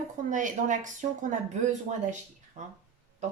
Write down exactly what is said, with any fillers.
qu'on est dans l'action qu'on a besoin d'agir. Hein.